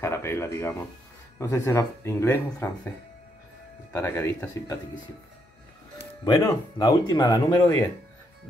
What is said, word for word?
carapela, digamos. No sé si era inglés o francés. El paracaidista simpaticísimo. Bueno, la última, la número diez.